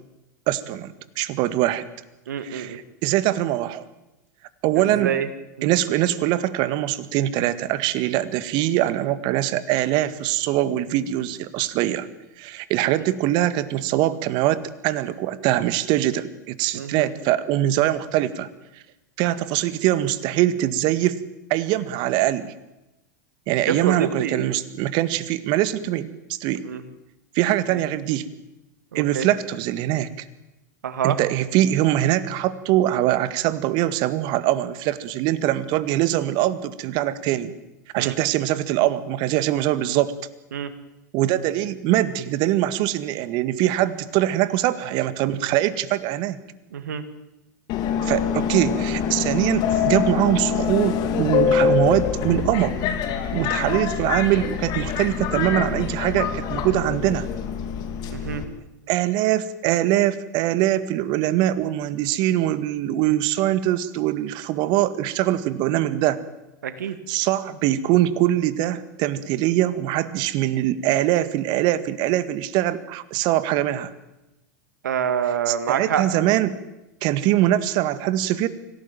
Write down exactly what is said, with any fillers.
استرونوت مش مجرد واحد. ازاي تعرف انهم راحوا؟ اولا الناس الناس كلها فاكره ان هم صورتين ثلاثه، اكشلي لا، ده في على موقع ناسا الاف الصور والفيديوز الاصليه. الحاجات دي كلها كانت متصوره بكاميرات انالوج وقتها مش ديجيتال، الستينات، ومن زوايا مختلفه فيها تفاصيل كتيره مستحيل تتزيف ايامها على الاقل. يعني ايامها ما كان ما كانش في ما لسه مستوي في حاجه ثانيه غير دي، الريفلكتورز اللي هناك. أه. انت في هم هناك حطوا عكسات ضوئيه وسابوها على القمر، الريفلكتورز اللي انت لما توجه ليزر من الارض وبترجع لك تاني عشان تحسب مسافه القمر، ما كانش يحسب المسافه بالظبط. وده دليل مادي، ده دليل محسوس ان يعني ان في حد طلع هناك وسابها، يعني ما اتخلقتش فجاه هناك. فا اوكي. ثانيا جابوا معاهم صخور ومواد من القمر واتحللت في العامل وكانت مختلفه تماما عن اي حاجه كانت موجوده عندنا. آلاف آلاف آلاف العلماء والمهندسين والساينتست والخبراء اشتغلوا في البرنامج ده. أكيد صعب يكون كل ده تمثيلية ومحدش من الآلاف الآلاف الآلاف اللي اشتغل سبب حاجة منها. آه ساعتها زمان كان في منافسة مع الاتحاد السوفيتي